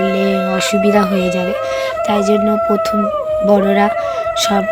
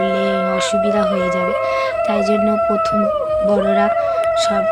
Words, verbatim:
অসুবিধা হয়ে যাবে, তাই জন্য প্রথম বড়রা সব